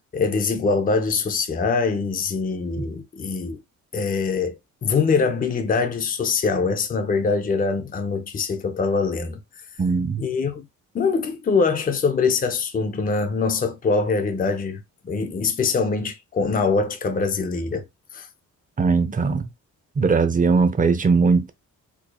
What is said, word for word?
é, desigualdades sociais e, e é, vulnerabilidade social. Essa, na verdade, era a notícia que eu estava lendo. Hum. E, mano, o que tu acha sobre esse assunto na nossa atual realidade, e- especialmente com- na ótica brasileira? Ah, então. O Brasil é um país de muito.